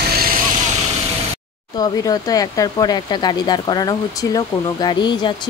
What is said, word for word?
তো অবিরত একটার পর একটা গাড়ি দাঁড় করানো হচ্ছিল, কোনো গাড়িই যাচ্ছে